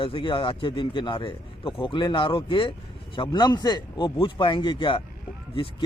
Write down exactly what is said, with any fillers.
जैसे कि अच्छे दिन के नारे, तो खोखले नारों के शबनम से वो बूझ पाएंगे क्या जिसके